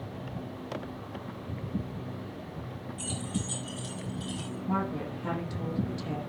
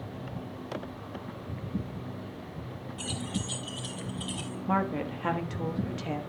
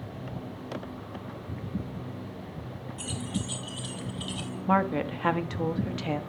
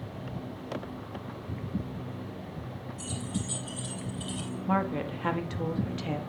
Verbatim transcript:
Margaret, having told her tale,